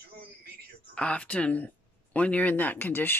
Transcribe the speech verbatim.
Often, when you're in that condition,